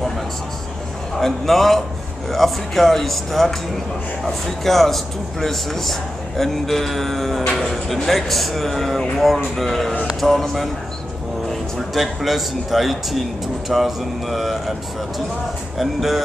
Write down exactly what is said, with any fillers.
performances. And now uh, Africa is starting. Africa has two places, and uh, the next uh, world uh, tournament uh, will take place in Tahiti in two thousand thirteen. And uh,